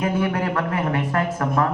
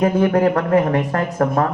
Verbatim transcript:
के लिए मेरे मन में हमेशा एक सम्मान